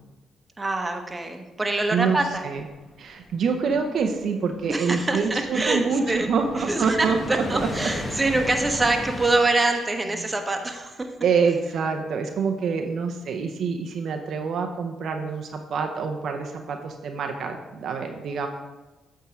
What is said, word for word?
Ah, okey. ¿Por el olor a No pata? sé. Yo creo que sí, porque el té disfruto mucho. Sí, exacto. Sí, nunca se sabe qué pudo haber antes en ese zapato. Exacto, es como que, no sé, y si y si me atrevo a comprarme un zapato o un par de zapatos de marca, a ver, digamos